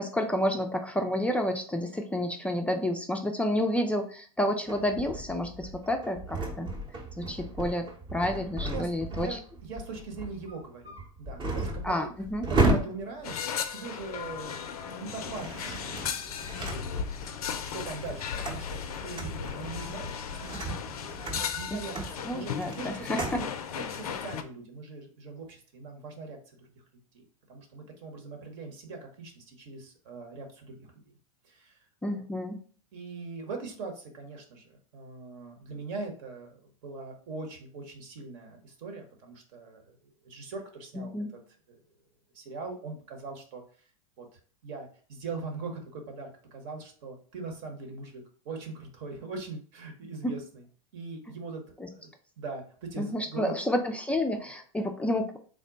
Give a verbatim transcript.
Сколько можно так формулировать, что действительно ничего не добился? Может быть, он не увидел того, чего добился? Может быть, вот это как-то звучит более правильно, что Я, ли, и я, точно? я с точки зрения его говорю, да. Потому что когда, А, мгм. когда ты умираешь, тебе же не так важно, что там дальше. Ты не знаешь. Ну, Я не ну, Мы же, да, мы же все, да. мы все социальные люди, мы же живем в обществе, и нам важна реакция других людей, потому что мы таким образом определяем себя как личности через э, реакцию других людей. Мгм. И в этой ситуации, конечно же, э, для меня это была очень-очень сильная история, потому что режиссер, который снял Мгм. этот э, сериал, он показал, что вот я сделал Ван Гогу такой подарок, показал, что ты на самом деле мужик очень крутой, очень известный. И ему вот, То есть, да, вот эти мгм, что, что в этом фильме его, ему